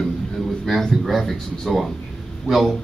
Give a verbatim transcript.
and with math and graphics and so on. Well,